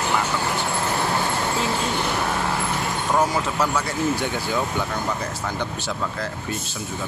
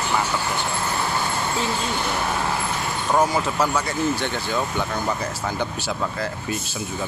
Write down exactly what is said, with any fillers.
mantap guys. Ini tromol depan pakai Ninja guys ya, belakang pakai standar, bisa pakai Vixen juga